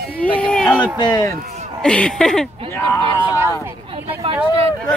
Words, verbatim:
Like an elephant. Yeah.